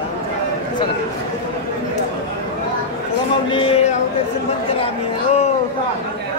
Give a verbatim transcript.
चला माऊली, अहो दर्शन बंद करा आम्ही. हो का?